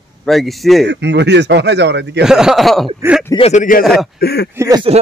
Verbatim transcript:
ভাই গিয়ে বইয়ে যাও না যাও না ঠিক আছে ঠিক আছে ঠিক আছে ঠিক আছে